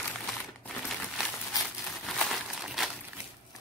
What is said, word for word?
(no speech)